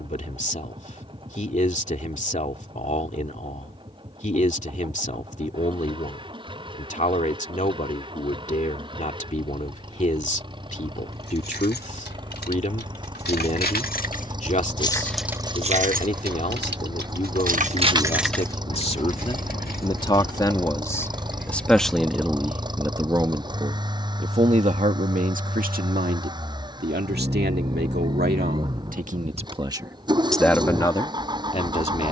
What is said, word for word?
but himself. He is to himself all in all. He is to himself the only one, and tolerates nobody who would dare not to be one of his people. Do truth, freedom, humanity, justice desire anything else than that you grow enthusiastic and serve them? And the talk then was, especially in Italy and at the Roman court, if only the heart remains Christian-minded, the understanding may go right on, taking its pleasure. Is that of another? And does man